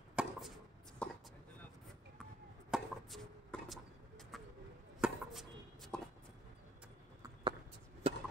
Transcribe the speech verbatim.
(no speech)